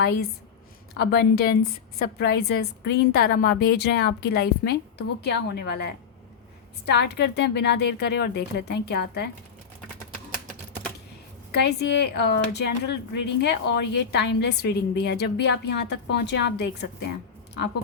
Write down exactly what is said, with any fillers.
Eyes, abundance, surprises green तारा माँ भेज रहे हैं आपकी लाइफ में, तो वो क्या होने वाला है। स्टार्ट करते हैं बिना देर करे और देख लेते हैं क्या आता है। गाइस ये जनरल रीडिंग है और ये टाइमलेस रीडिंग भी है। जब भी आप यहाँ तक पहुँचे आप देख सकते हैं, आपको